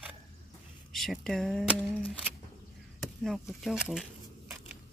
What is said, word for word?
shutter nó của chỗ của